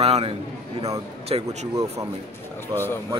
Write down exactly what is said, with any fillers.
around and, you know, take what you will from me. Uh, much